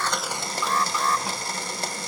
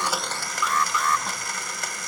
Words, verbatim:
(no speech)